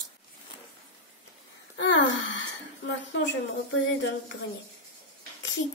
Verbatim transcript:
Ah, maintenant je vais me reposer dans le grenier. Clic.